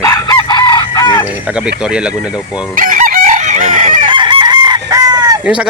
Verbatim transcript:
Taga Victoria, Laguna daw po ang ano nito. Yung sa